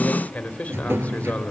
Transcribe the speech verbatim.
and efficient officers on the